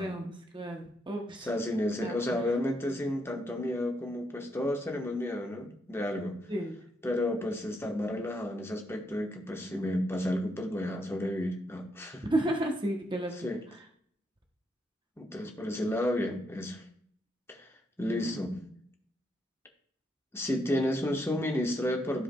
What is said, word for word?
Oops, claro. O sea, Oops, sin ese, o sea, claro. obviamente sin tanto miedo como pues todos tenemos miedo, ¿no? De algo, Sí, pero pues estar más relajado en ese aspecto de que pues si me pasa algo pues voy a sobrevivir, ¿no? sí, qué loco. Sí, entonces por ese lado bien, eso. Listo. Si tienes un suministro de por